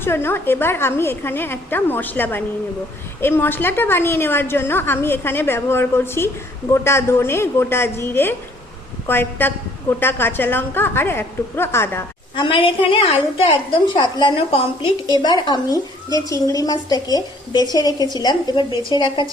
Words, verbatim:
জন্য এবার আমি এখানে একটা মশলা বানিয়ে নেব। এই মশলাটা বানিয়ে নেওয়ার জন্য আমি এখানে ব্যবহার করছি গোটা ধনে, গোটা জিরে, কয়েকটা গোটা কাঁচা লঙ্কা আর এক টুকরো আদা। আমার এখানে আলুটা একদম সাতলানো কমপ্লিট। এবার আমি যে চিংড়ি মাছটাকে বেছে রেখেছিলাম, এবার বেছে রাখা